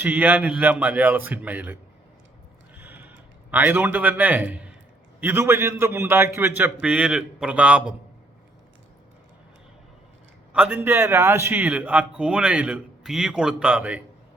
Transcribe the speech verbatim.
ചെയ്യാനില്ല മലയാള സിനിമയിൽ. ആയതുകൊണ്ട് തന്നെ ഇതുപര്യന്തം ഉണ്ടാക്കി വെച്ച പേര് പ്രതാപം, അതിൻ്റെ രാശിയിൽ ആ കൂനയിൽ തീ കൊളുത്താതെ